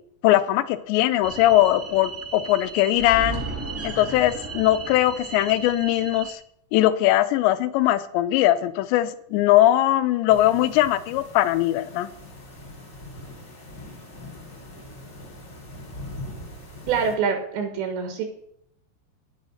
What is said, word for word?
por la fama que tienen, o sea, o por, o por el que dirán. Entonces no creo que sean ellos mismos, y lo que hacen lo hacen como a escondidas. Entonces no lo veo muy llamativo para mí, ¿verdad? Claro, claro, entiendo, sí.